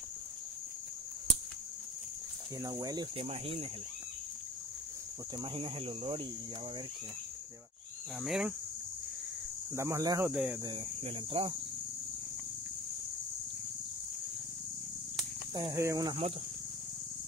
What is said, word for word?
Si no huele, usted imagínese. Usted imagínese el olor y, y ya va a ver que... Ah, miren, andamos lejos de, de, de la entrada. Eh, se ven unas motos.